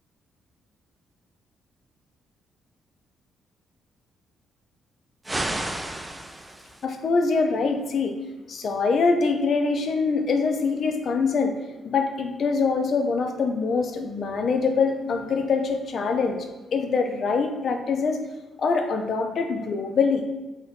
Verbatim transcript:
Of course, you're right. See, soil degradation is a serious concern, but it is also one of the most manageable agriculture challenge if the right practices are adopted globally.